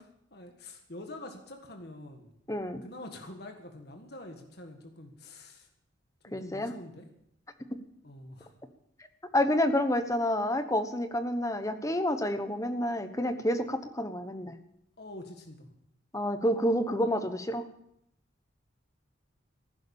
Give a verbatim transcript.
아니, 여자가 집착하면 음, 그나마 조금 나을 것 같은데 남자의 집착은 조금 조금 글쎄요. 무서운데? 어, 아, 그냥 그런 거 있잖아. 할 거 없으니까 맨날, 야, 게임하자 이러고 맨날 그냥 계속 카톡하는 거야, 맨날. 어우 지친다. 아, 그, 그거, 그거마저도 싫어?